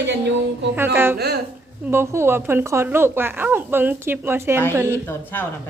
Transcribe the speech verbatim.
ยันยุงครบน้องเด้อบ่ฮู้ว่าเพิ่นคลอดลูกว่าเอ้าเบิ่งคลิปว่าแซนเพิ่นตอนเช้านำไป